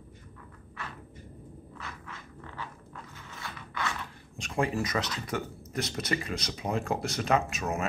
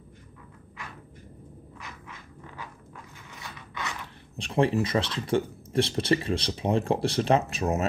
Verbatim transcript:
I was quite interested that this particular supply got this adapter on